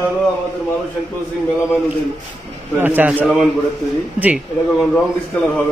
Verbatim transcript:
আমাদের মানুষের closing melamine উঠেন মেলামাইন করে তৈরি জি এটা যখন রং ডিসকালার হবে